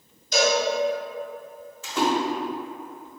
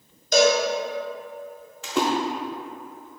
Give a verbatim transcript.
(no speech)